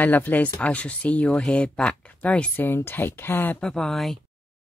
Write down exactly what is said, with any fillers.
My lovelies, I shall see you all here back very soon. Take care. Bye bye.